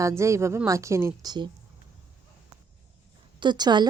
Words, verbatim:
সাহায্যে এইভাবে মাখিয়ে নিচ্ছি। তো চলো